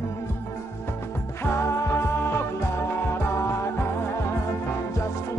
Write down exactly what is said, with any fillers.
How glad I am just to